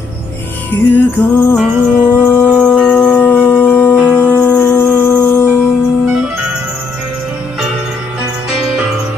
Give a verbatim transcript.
you go.